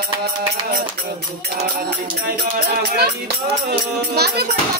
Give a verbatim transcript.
प्रभुपाद जय गौर हरि बोल।